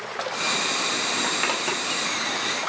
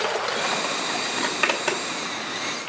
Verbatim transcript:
(no speech)